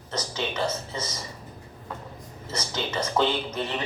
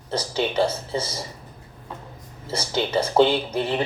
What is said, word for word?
status इस status कोई एक वेरिएबल